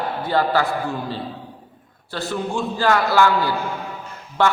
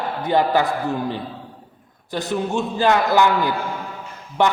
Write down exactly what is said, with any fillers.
di atas bumi. Sesungguhnya langit